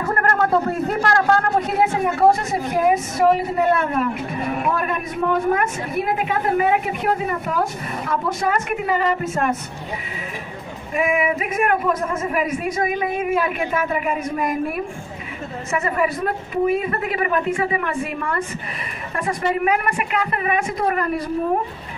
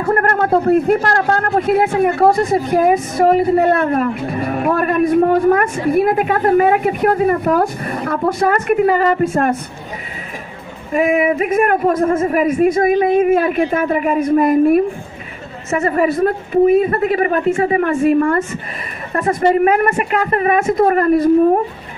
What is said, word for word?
Έχουν πραγματοποιηθεί παραπάνω από χίλιες εννιακόσιες ευχές σε όλη την Ελλάδα. Ο οργανισμός μας γίνεται κάθε μέρα και πιο δυνατός από εσάς και την αγάπη σας. Ε, δεν ξέρω πώς θα σας ευχαριστήσω, είμαι ήδη αρκετά τρακαρισμένη. Σας ευχαριστούμε που ήρθατε και περπατήσατε μαζί μας. Θα σας περιμένουμε σε κάθε δράση του οργανισμού.